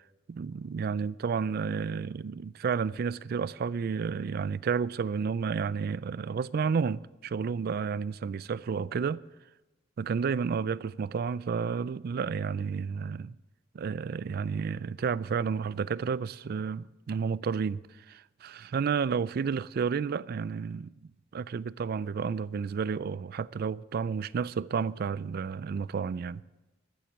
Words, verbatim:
يعني طبعا آه، فعلا في ناس كتير أصحابي آه، يعني تعبوا بسبب إن هم يعني آه، غصب عنهم شغلهم بقى، يعني مثلا بيسافروا أو كده، فكان دايما اه بياكلوا في مطاعم، فلا يعني آه، آه، يعني تعبوا فعلا راحوا لدكاترة، بس آه، هم مضطرين. فأنا لو في ايدي الاختيارين، لا يعني أكل البيت طبعا بيبقى أنضف بالنسبة لي، وحتى لو طعمه مش نفس الطعم بتاع المطاعم يعني.